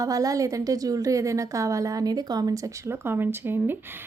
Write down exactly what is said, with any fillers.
కావాలా లేదంటే జ్యువెలరీ ఏదైనా కావాలా అనేది కామెంట్ సెక్షన్లో కామెంట్ చేయండి.